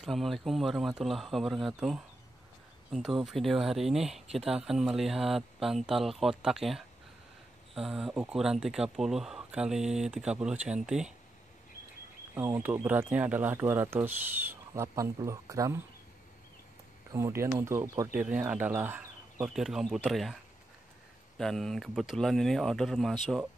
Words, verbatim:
Assalamualaikum warahmatullahi wabarakatuh. Untuk video hari ini kita akan melihat bantal kotak ya, uh, ukuran tiga puluh kali tiga puluh sentimeter. uh, Untuk beratnya adalah dua ratus delapan puluh gram. Kemudian untuk bordirnya adalah bordir komputer ya. Dan kebetulan ini order masuk